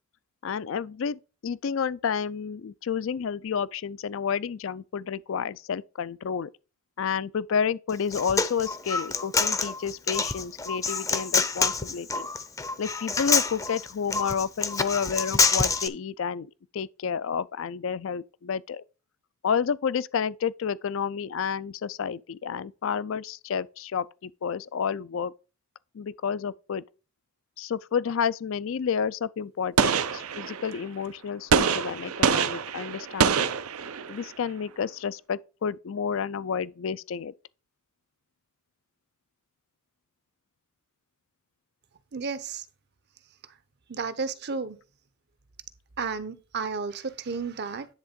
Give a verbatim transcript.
And every eating on time, choosing healthy options, and avoiding junk food requires self control. And preparing food is also a skill. Cooking teaches patience, creativity, and responsibility. Like people who cook at home are often more aware of what they eat and take care of and their health better. Also, food is connected to economy and society, and farmers, chefs, shopkeepers all work because of food. So, food has many layers of importance: physical, emotional, social, and economic. Understanding this can make us respect food more and avoid wasting it. Yes, that is true. And I also think that